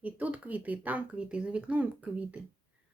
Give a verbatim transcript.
І тут квіти, і там квіти, і за вікном квіти.